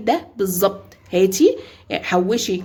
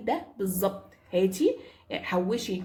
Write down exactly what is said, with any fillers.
ده بالظبط. هاتي حوشي